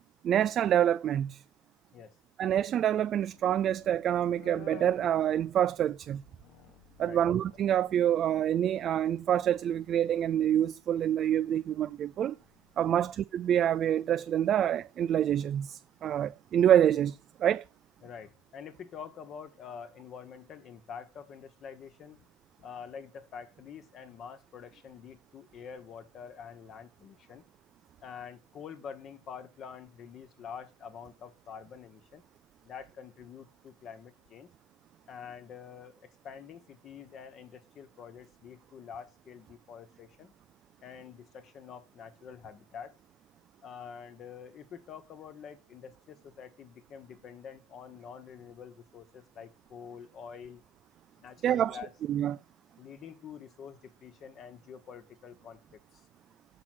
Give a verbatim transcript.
National development. Yes. A national development strongest economic, uh, better uh, infrastructure. But Right. one more thing of you, uh, any uh, infrastructure will be creating and useful in the every human people, uh, must should be have a interested in the individualizations, uh, individualizations, right? Right. And if we talk about uh, environmental impact of industrialization, uh, like the factories and mass production lead to air, water, and land pollution, and coal burning power plants release large amount of carbon emission that contribute to climate change. And uh, expanding cities and industrial projects lead to large scale deforestation and destruction of natural habitats. And uh, if we talk about like industrial society became dependent on non-renewable resources like coal, oil, Yeah, natural gas, absolutely. Yeah. leading to resource depletion and geopolitical conflicts.